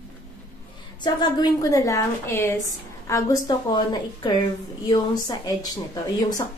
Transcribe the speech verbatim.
So, ang gagawin ko na lang is, uh, gusto ko na i-curve yung sa edge nito, yung sa